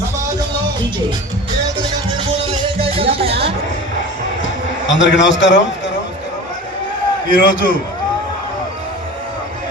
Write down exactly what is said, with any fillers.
అందరికీ నమస్కారం. ఈరోజు